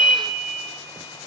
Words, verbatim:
(no speech)